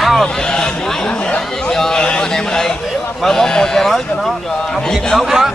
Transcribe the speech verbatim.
Không. Giờ anh em ở đây. Mời món mua xe mới cho nó. Không biết đâu quá.